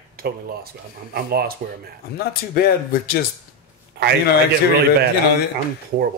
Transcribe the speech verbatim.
totally lost. I'm, I'm lost where I'm at. I'm not too bad with just, I, you know, I activity, get really but, bad. You know, I'm, I'm horrible.